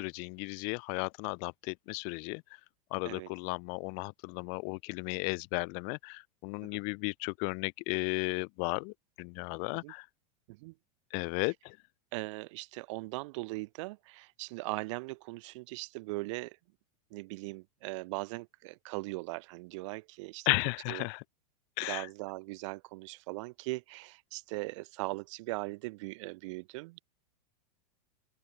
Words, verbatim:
süreci, İngilizceyi hayatına adapte etme süreci, arada Evet. kullanma, onu hatırlama, o kelimeyi ezberleme, Hı bunun hı. gibi birçok örnek, eee, var Hı dünyada. hı. Hı hı. Evet. Eee, işte, ondan dolayı da şimdi ailemle konuşunca, işte, böyle, ne bileyim, eee, bazen k kalıyorlar. Hani, diyorlar ki, işte, "Türkçe biraz daha güzel konuş." falan ki, işte, sağlıkçı bir ailede büyü eee, büyüdüm.